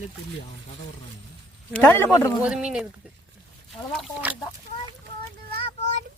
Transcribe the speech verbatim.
தண்ணியில் போட்டுருவோம். ஒரு மீன் இருக்குது. அவ்வளோதான் போடுதான்.